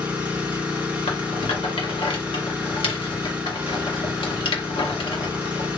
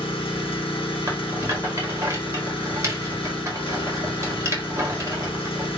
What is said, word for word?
(no speech)